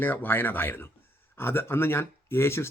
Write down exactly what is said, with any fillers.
വായന അതായിരുന്നു. അത് അന്ന് ഞാൻ യേശു